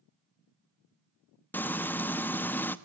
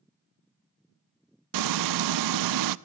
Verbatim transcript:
(no speech)